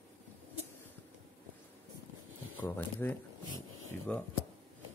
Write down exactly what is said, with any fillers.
Encore élevé, plus bas.